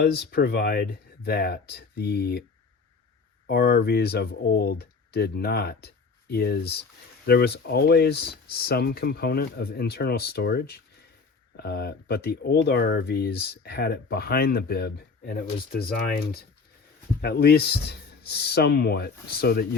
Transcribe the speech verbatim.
does provide that the R R Vs of old did not is there was always some component of internal storage, uh, but the old R R Vs had it behind the bib, and it was designed at least somewhat so that you